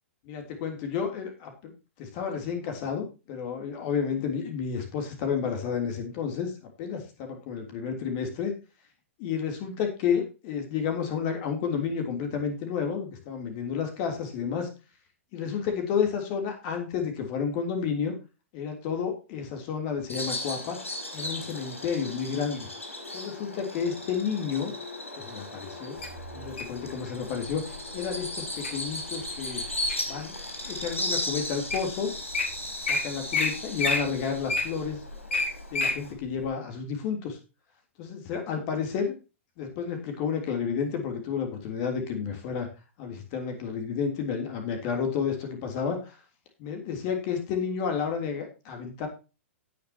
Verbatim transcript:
Mira, te cuento, yo eh, ap- estaba recién casado, pero eh, obviamente mi, mi esposa estaba embarazada en ese entonces, apenas estaba con el primer trimestre, y resulta que eh, llegamos a, una- a un condominio completamente nuevo, que estaban vendiendo las casas y demás, y resulta que toda esa zona, antes de que fuera un condominio, era todo esa zona de se llama Cuapa, era un cementerio muy grande. Y resulta que este niño que se me apareció, ahorita te cuento cómo se me apareció, era de estos pequeñitos que van, echan una cubeta al pozo, sacan la cubeta y van a regar las flores de la gente que lleva a sus difuntos. Entonces, eh, al parecer, después me explicó una clarividente, porque tuve la oportunidad de que me fuera a visitar una clarividente y me, me aclaró todo esto que pasaba. Me decía que este niño, a la hora de aventar